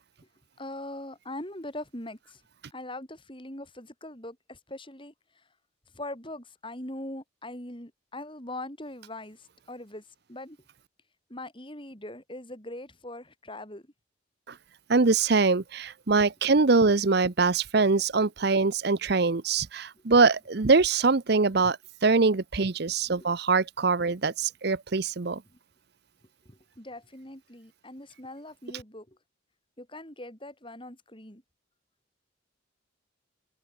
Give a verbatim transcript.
Uh, I'm a bit of mix. I love the feeling of physical book, especially for books I know I'll I will want to revise or revisit. But my e-reader is a great for travel. I'm the same. My Kindle is my best friends on planes and trains. But there's something about turning the pages of a hardcover that's irreplaceable. Definitely, and the smell of new book. You can't get that one on screen.